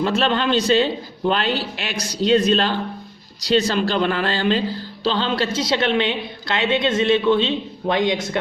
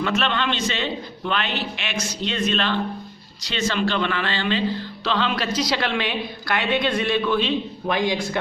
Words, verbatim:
मतलब हम इसे वाई एक्स ये ज़िला छः सम का बनाना है हमें, तो हम कच्ची शक्ल में कायदे के ज़िले को ही वाई एक्स का